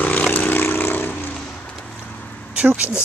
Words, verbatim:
Too